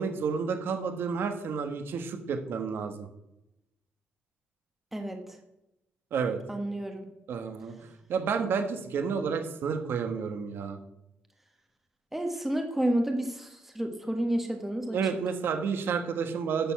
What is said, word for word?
zorunda kalmadığım her senaryo için şükretmem lazım. Evet, Evet. anlıyorum. Eee, Ya, ben bence genel olarak sınır koyamıyorum ya. Evet, sınır koymada bir sır sorun yaşadığınız Evet, açık. mesela bir iş arkadaşım bana